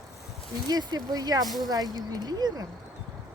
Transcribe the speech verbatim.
И если бы я была ювелиром,